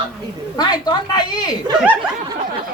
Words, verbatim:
ให้ตอนไหน